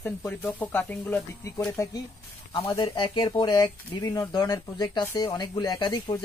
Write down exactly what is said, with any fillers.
পরিপক্ক কাটিংগুলো বিক্রি করে থাকি। আমাদের একের পর এক বিভিন্ন ধরনের প্রজেক্ট আছে, অনেকগুলো একাধিক প্রজেক্ট